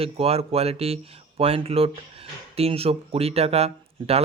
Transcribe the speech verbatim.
গড় quality point load তিনশো কুড়ি টাকা। ডাল